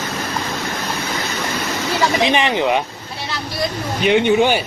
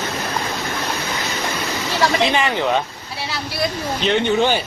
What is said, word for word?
นี่เราไม่ได้นั่งอยู่เหรอไม่ได้นั่งยืนอยู่ยืนอยู่ด้วย